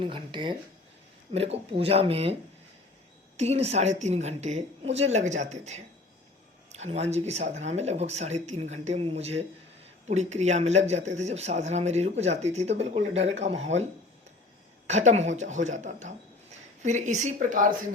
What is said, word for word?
घंटे मेरे को पूजा में तीन साढ़े तीन घंटे मुझे लग जाते थे। हनुमान जी की साधना में लगभग साढ़े तीन घंटे मुझे पूरी क्रिया में लग जाते थे। जब साधना मेरी रुक जाती थी तो बिल्कुल डर का माहौल खत्म हो जा, हो जाता था। फिर इसी प्रकार से